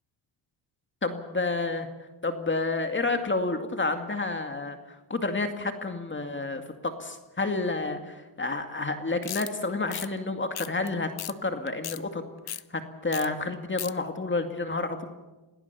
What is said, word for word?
طب طب ايه رأيك لو القطط عندها قدرة ان هي تتحكم في الطقس؟ هل ه- لكنها تستخدمها عشان النوم اكتر، هل هتفكر ان القطط هت... هتخلي الدنيا ضلمة على طول ولا الدنيا نهار على طول؟